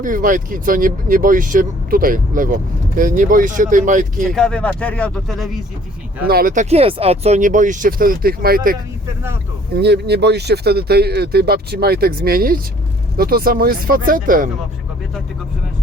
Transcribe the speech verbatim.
w majtki, co nie, nie boisz się, tutaj lewo, nie boisz się tej majtki. Ciekawy materiał do telewizji T V, tak? No ale tak jest, a co, nie boisz się wtedy tych majtek, nie, nie boisz się wtedy tej, tej babci majtek zmienić? No to samo jest z facetem. Przy kobietach, tylko przy mężczyznach.